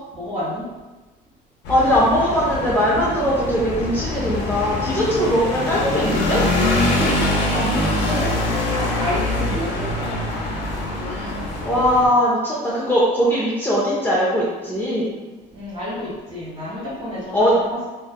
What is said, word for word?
뭐가 많니? 아 근데 안 먹어봤는데 말만 들어도 되게 군침이 도니까 디저트로 먹으면 딸기가 있는데? 와 미쳤다. 그거 거기 위치 어딘지 알고 있지? 응 알고 있지. 나 휴대폰에 어